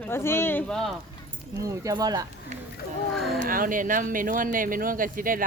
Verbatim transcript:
ว่าสิบ่หมูจะบ่ล่ะเอาเนี่ยนำเมนูอันเนี่ยเมนูก็สิได้